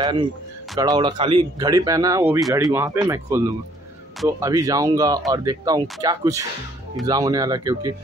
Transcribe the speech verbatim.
Fan कड़ा उड़ा, खाली घड़ी पहना है, वो भी घड़ी वहाँ पे मैं खोल दूँगा। तो अभी जाऊँगा और देखता हूँ क्या कुछ एग्ज़ाम होने वाला, क्योंकि